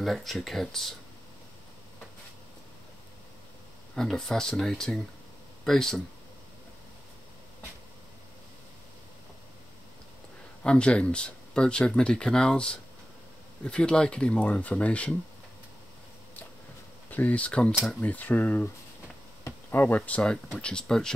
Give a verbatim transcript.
electric heads, and a fascinating basin. I'm James, Boatshed MIDI Canals. If you'd like any more information, please contact me through our website, which is boatshed